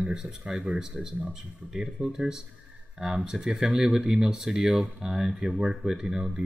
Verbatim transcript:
Under subscribers, there's an option for data filters. Um, so if you're familiar with Email Studio, uh, if you work with you know the